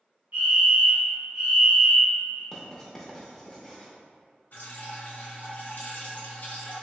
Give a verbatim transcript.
(no speech)